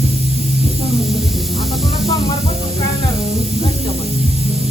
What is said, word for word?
आता तुला सोमवार पासून कळणार कस्टमर